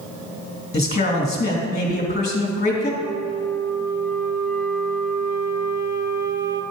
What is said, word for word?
This Carolyn Smith may be a person of great value.